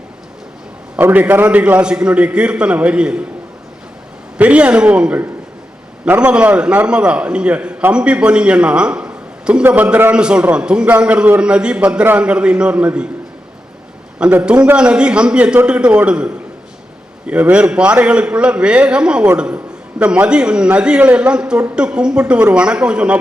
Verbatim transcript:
அவருடைய கர்நாடிக் கிளாசிக்கினுடைய கீர்த்தனை வரி அது. பெரிய அனுபவங்கள். நர்மதா நர்மதா நீங்கள் ஹம்பி போனீங்கன்னா துங்கபத்ரான்னு சொல்கிறோம். துங்காங்கிறது ஒரு நதி, பத்ராங்கிறது இன்னொரு நதி. அந்த துங்கா நதி ஹம்பியை தொட்டுக்கிட்டு ஓடுது, வேறு பாறைகளுக்குள்ள வேகமாக ஓடுது. இந்த மதி நதிகளை எல்லாம் தொட்டு கும்பிட்டு ஒரு வணக்கம் சொன்னால்